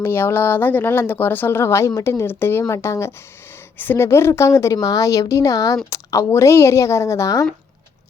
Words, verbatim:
நம்ம எவ்வளோதான் சொன்னாலும் அந்த குறை சொல்கிற வாய் மட்டும் நிறுத்தவே மாட்டாங்க. சில பேர் இருக்காங்க தெரியுமா, எப்படின்னா ஒரே ஏரியாக்காரங்க தான்,